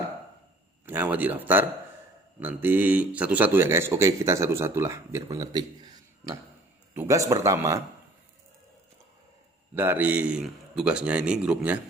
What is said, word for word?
Ya, wajib daftar. Nanti satu-satu ya guys. Oke, kita satu-satu lah biar mengerti. Nah, tugas pertama dari tugasnya ini grupnya